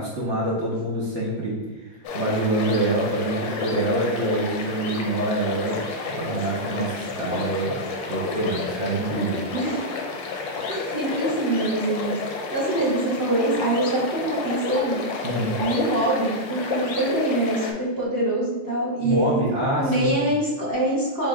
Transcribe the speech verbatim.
acostumado a todo mundo sempre bajulando ela, fazendo ela, e aí ignora ela, ela nossa, cara, é incrível. E assim, nossa mesmo, você falou isso, aí eu só fico pensando, aí o Mob, porque ele é super poderoso e tal, e Mob, ah, o May é, esco é escola.